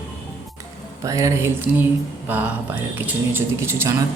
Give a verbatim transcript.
পায়রার হেলথ নিয়ে বা পায়রার কিছু নিয়ে যদি কিছু জানার